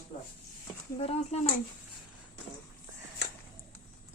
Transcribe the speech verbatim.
बरं असला नाही